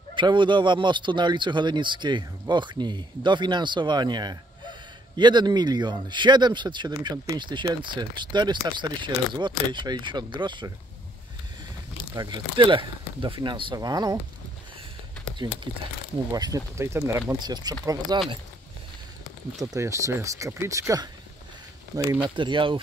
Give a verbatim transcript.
Przebudowa mostu na ulicy Cholenickiej w Bochni. Dofinansowanie jeden milion siedemset siedemdziesiąt pięć tysięcy czterysta czterdzieści jeden złotych i sześćdziesiąt groszy. Także tyle dofinansowano. Dzięki temu właśnie tutaj ten remont jest przeprowadzany. I tutaj jeszcze jest kapliczka. No i materiałów